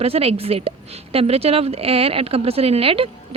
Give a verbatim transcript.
compressor exit. Temperature of the air at compressor inlet,